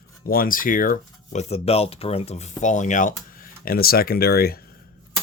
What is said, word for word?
ones here with the belt to prevent them from falling out, and the secondary